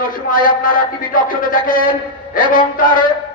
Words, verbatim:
সময় আপনারা TV talk শোতে দেখেন এবং তার